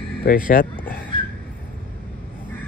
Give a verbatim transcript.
First shot.